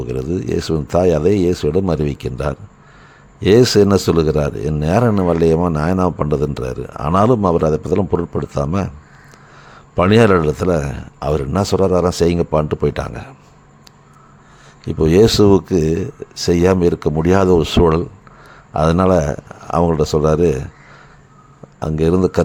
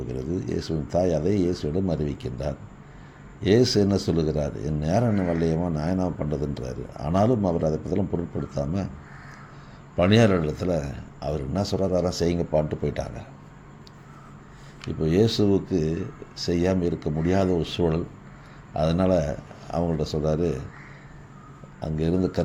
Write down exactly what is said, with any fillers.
போகிறது. இயேசுவின் தாய் அதை இயேசுவிடம் அறிவிக்கின்றார். இயேசு என்ன சொல்லுகிறார்? என் நேரம் என்ன வல்லையமாக நான் என்ன பண்ணுறதுன்றாரு. ஆனாலும் அவர் அதை பற்றிலாம் பொருட்படுத்தாமல் பணியாளர் இடத்துல அவர் என்ன சொல்கிறாரா செய்யுங்கப்பான்ட்டு போயிட்டாங்க. இப்போ இயேசுவுக்கு செய்யாமல் இருக்க முடியாத ஒரு சூழல். அதனால் அவங்கள்ட்ட சொல்கிறாரு, அங்கே இருந்து